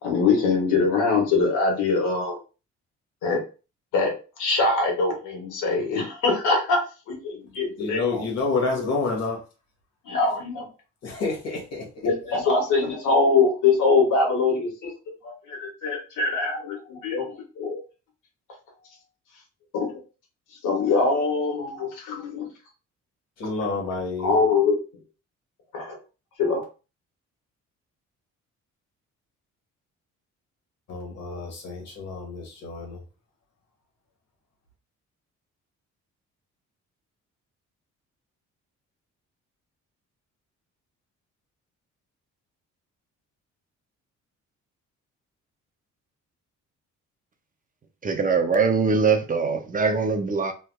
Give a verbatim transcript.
I mean, we can get around to the idea of that that shy don't mean saved. We can get to you that know, point. You know where that's going, huh? Yeah, I already know. That's why I say this whole this whole Babylonian system right here to tear, tear down, this will be over for. It's gonna be all. Shalom, man. Shalom. Um, uh, Saint Shalom, Miss Joanna. Picking up right where we left off, back on the block.